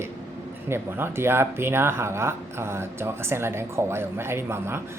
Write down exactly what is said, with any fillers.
နှစ်ပေါ့နော်ဒီကဘေးနားဟာကအာကျွန်တော်အစင်လိုက်တိုင်းခေါ်ပါရုံပဲအဲ့ဒီမှာမှာ